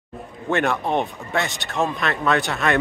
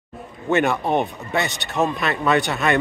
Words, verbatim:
Winner of Best Compact Motorhome